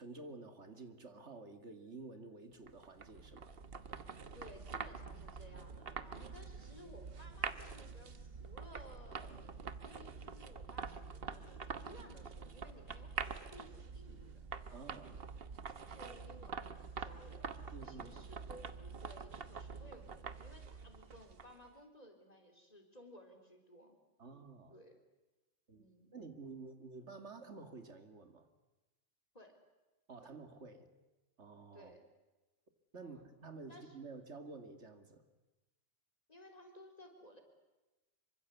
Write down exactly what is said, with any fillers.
纯中文的环境转化为一个以英文为主的环境，是吗？对，基本上是这样的。但是其实我妈妈那边除了就是我妈不一样的是，因为你没有很多体育的。啊。所以英文其实是会对，就是会有很多，因为大部分我爸妈工作的地方也是中国人居多。啊。对。嗯。那你你你你爸妈他们会讲英文吗？会。哦，他们会。哦。对。那你他们是没有教过你这样子？因为他们都是在国内，